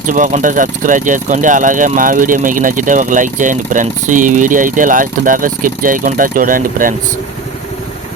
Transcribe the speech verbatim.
మర్చిపోకుండా సబ్స్క్రైబ్ చేసుకోండి. అలాగే మా వీడియో మీకు నచ్చితే ఒక లైక్ చేయండి ఫ్రెండ్స్. ఈ వీడియో అయితే లాస్ట్ దాకా స్కిప్ చేయకుండా చూడండి ఫ్రెండ్స్.